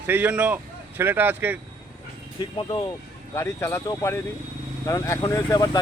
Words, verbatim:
সেই জন্য ছেলেটা আজকে ঠিকমতো গাড়ি চালাতেও পারেনি, কারণ এখন এসে আবার